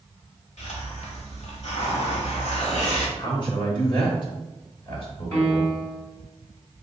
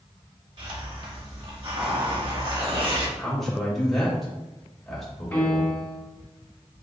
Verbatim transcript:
"How shall I do that?" asked Bokuro.